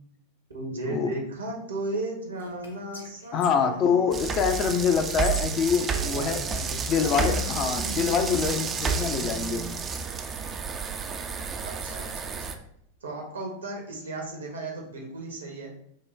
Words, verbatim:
तुझे तो देखा तो ये जाना हाँ, तो साथी। इसका आंसर मुझे लगता है कि वो है दिलवाले, हाँ दिलवाले दुल्हनिया ले जाएंगे। तो आपका उत्तर इस लिहाज से देखा जाए तो बिल्कुल ही सही है।